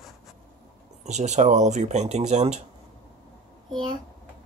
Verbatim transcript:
Is this how all of your paintings end? Yeah.